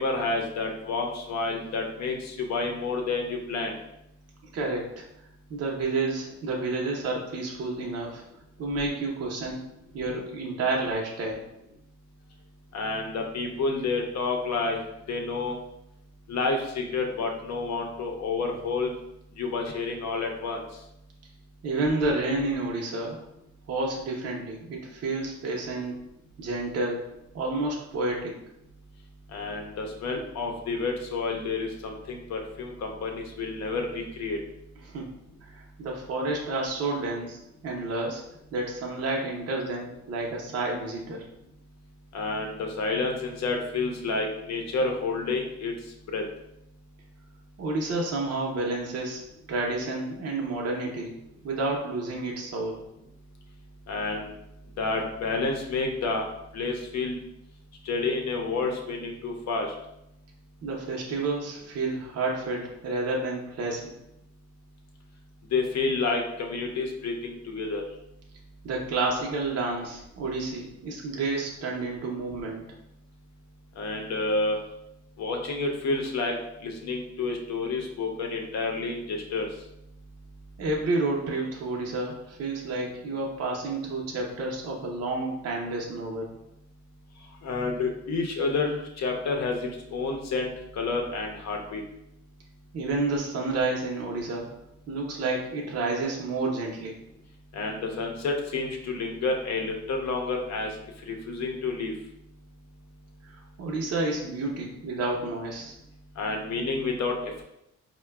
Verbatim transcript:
has that warm smile that makes you buy more than you planned. Correct. The village, the villages are peaceful enough to make you question your entire lifestyle. And the people they talk like they know life's secret but no want to overhaul you by sharing all at once. Even the rain in Odisha falls differently. It feels patient, gentle, almost poetic. And the smell of the wet soil, there is something perfume companies will never recreate. The forests are so dense and lush that sunlight enters them like a side visitor. And the silence inside feels like nature holding its breath. Odisha somehow balances tradition and modernity without losing its soul. And that balance make the place feel steady in a world spinning too fast. The festivals feel heartfelt rather than flashy. They feel like communities breathing together. The classical dance, Odissi, is grace turned into movement. And uh, watching it feels like listening to a story spoken entirely in gestures. Every road trip through Odisha feels like you are passing through chapters of a long, timeless novel. And each other chapter has its own scent, color, and heartbeat. Even the sunrise in Odisha looks like it rises more gently. And the sunset seems to linger a little longer as if refusing to leave. Odisha is beauty without noise. And meaning without effort.